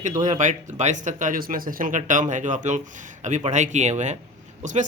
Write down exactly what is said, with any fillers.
कि दो हज़ार बाईस तक का जो उसमें सेशन का टर्म है जो आप लोग अभी पढ़ाई किए हुए हैं उसमें